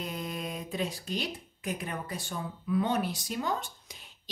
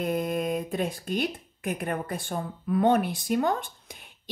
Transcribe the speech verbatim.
eh, tres kits que creo que son monísimos.